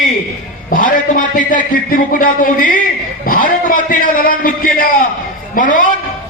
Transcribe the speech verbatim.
भारत मातेच्या कीर्ती मुकुटात होती, भारत मातेला ललाटभूत केला. म्हणून